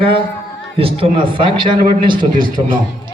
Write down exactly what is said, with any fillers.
ఇస్తున్న సాక్ష్యాన్ని బట్టి స్తుతిస్తున్నాం.